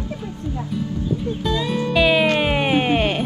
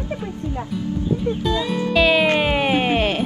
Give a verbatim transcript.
Vente, pues, Sila. Vente, Sila. Eh.